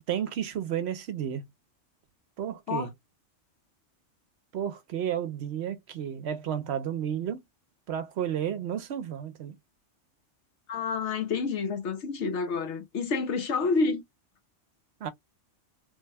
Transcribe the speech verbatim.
tem que chover nesse dia. Por quê? Ó, Porque é o dia que é plantado milho para colher no São João, entendeu? ah, entendi, faz todo sentido agora. E sempre chove?